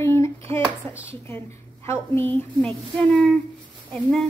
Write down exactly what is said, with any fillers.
kit so that she can help me make dinner. And then